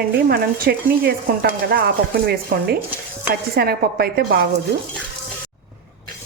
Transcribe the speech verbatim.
అండి మనం చట్నీ చేసుకుంటాం కదా ఆ పప్పుని వేసుకోండి. పచ్చిశనగపప్పు అయితే బాగోదు.